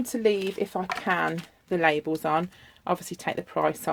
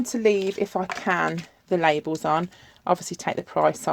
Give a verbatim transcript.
to leave, if I can, the labels on. Obviously take the price